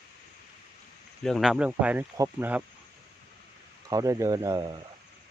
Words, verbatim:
เรื่องน้ำเรื่องไฟนั้นครบนะครับเขาได้เดินเอ่อ